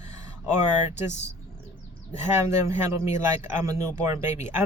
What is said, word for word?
or just have them handle me like I'm a newborn baby. I